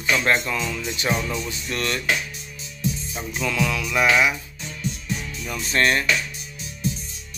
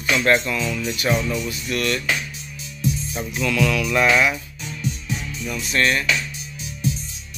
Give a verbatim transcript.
Come back on and let y'all know what's good. I'll be going on live. You know what I'm saying?